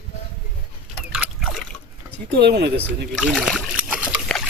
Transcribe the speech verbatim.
চিতল মনে হইতেছে নাকি